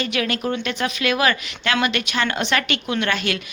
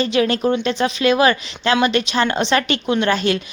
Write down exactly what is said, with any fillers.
जेणेकरून त्याचा फ्लेवर त्यामध्ये छान असा टिकून राहील.